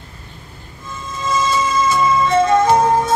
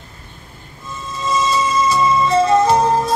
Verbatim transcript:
(no speech)